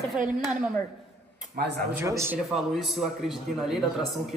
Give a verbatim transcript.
Você foi eliminado, meu amor. Mas a última vez que ele falou isso, eu acreditei na lei da atração que